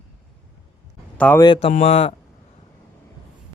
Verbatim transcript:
ತಾವೇ ತಮ್ಮ